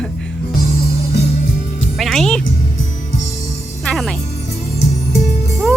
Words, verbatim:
ไปไหนมาทำไม